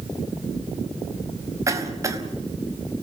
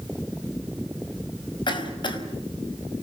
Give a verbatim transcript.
(no speech)